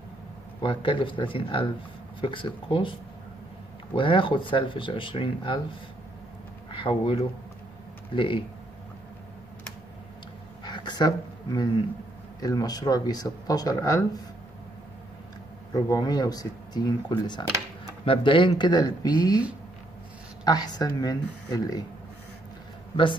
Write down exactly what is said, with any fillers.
وهتكلف تلاتين ألف فيكسد كوست، وهاخد سلفج عشرين ألف احوله لايه. هكسب من المشروع بستاشر ألف ربعمية وستين كل سنة. مبدئيا كده البي احسن من الايه، بس